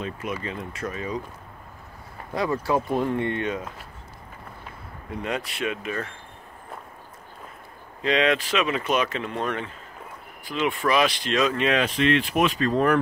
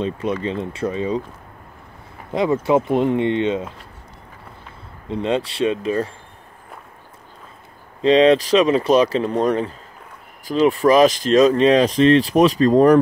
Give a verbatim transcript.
Plug in and try out. I have a couple in the uh, in that shed there. Yeah, it's seven o'clock in the morning. It's a little frosty out, and yeah, see, it's supposed to be warm